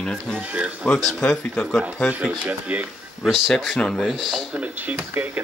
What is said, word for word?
Works perfect. I've got perfect reception on this.